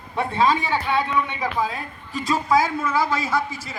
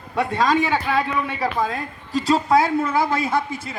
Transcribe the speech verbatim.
बस ध्यान ये रखना है जो लोग नहीं कर पा रहे हैं कि जो पैर मुड़ रहा वही हाथ पीछे